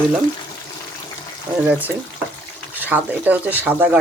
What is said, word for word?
দিলাম হয়ে গেছে। সাদা এটা হচ্ছে সাদা